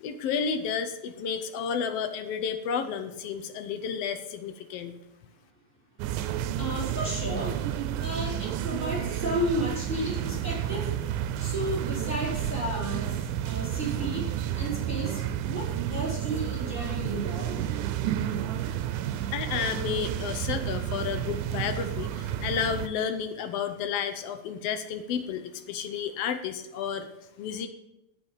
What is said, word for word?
It really does. It makes all our everyday problems seems a little less significant. Uh, for sure. Uh, it provides some much needed perspective. So, besides uh, uh, C P and space, what else do you enjoy reading about? I am a, a sucker for a good biography. I love learning about the lives of interesting people, especially artists or music.